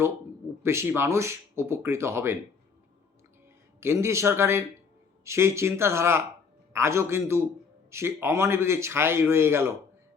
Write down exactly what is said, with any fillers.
বেশি মানুষ উপকৃত হবেন। কেন্দ্রীয় সরকারের সেই চিন্তাধারা আজও কিন্তু সেই অমানবিকের ছায়াই রয়ে গেল।